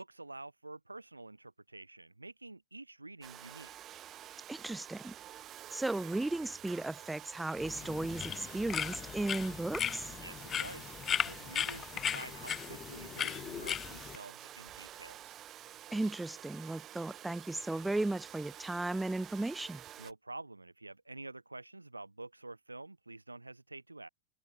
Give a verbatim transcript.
Books allow for personal interpretation, making each reading Interesting. So, reading speed affects how a story is experienced in books? Interesting. Well, th- thank you so very much for your time and information. no problem. And if you have any other questions about books or film, please don't hesitate to ask.